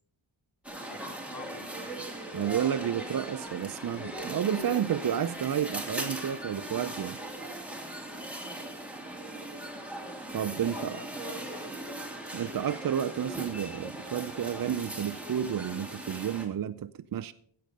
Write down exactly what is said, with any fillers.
انا بقول لك دي بترقص فبسمعها. اه بالفعل انت بتبقى عايز تهيط على حاجات من كده فبتودي يعني. طب انت انت اكتر وقت مثلا بتودي فيه اغاني انت بتكود ولا انت في الجيم ولا انت بتتمشى؟